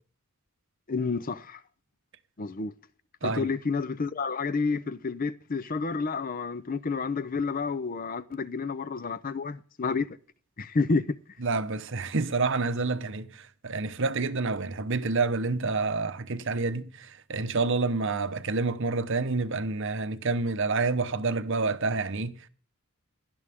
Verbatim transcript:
إن صح. مظبوط. هتقول طيب. لي في ناس بتزرع الحاجه دي في في البيت شجر، لا، ما انت ممكن يبقى عندك فيلا بقى وعندك جنينه بره زرعتها جواها اسمها بيتك. لا بس يعني الصراحة أنا عايز أقول لك يعني، يعني فرحت جدا أو يعني حبيت اللعبة اللي أنت حكيت لي عليها دي. إن شاء الله لما أبقى أكلمك مرة تاني نبقى ن- نكمل ألعاب وأحضر لك بقى وقتها يعني إيه